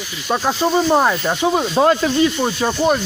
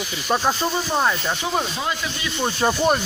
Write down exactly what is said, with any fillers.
Так а що ви маєте? А що ви? Давайте відповідь якогось